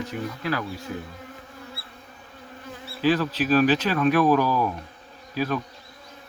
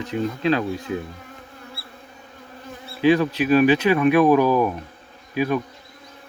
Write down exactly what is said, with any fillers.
지금 확인하고 있어요. 계속 지금 며칠 간격으로 계속